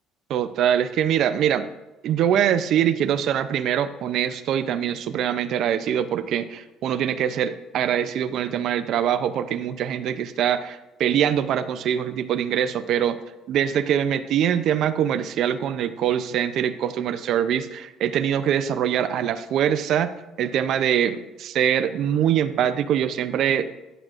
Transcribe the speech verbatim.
Total, es que mira, mira, yo voy a decir y quiero ser primero honesto y también supremamente agradecido porque uno tiene que ser agradecido con el tema del trabajo porque hay mucha gente que está peleando para conseguir cualquier tipo de ingreso, pero desde que me metí en el tema comercial con el call center y customer service, he tenido que desarrollar a la fuerza el tema de ser muy empático. Yo siempre